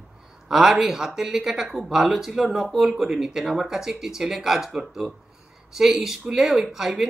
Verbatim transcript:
আর এই হাতের লেখাটা খুব ভালো ছিল, নকল করে নিতেন। আমার কাছে একটি ছেলে কাজ করত, সে স্কুলে ওই ফাইভে